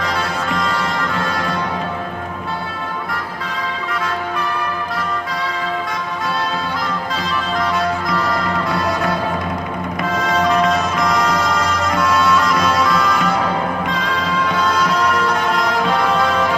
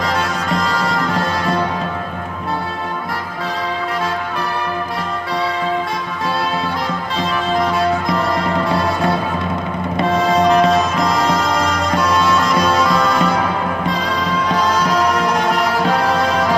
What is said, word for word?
(no speech)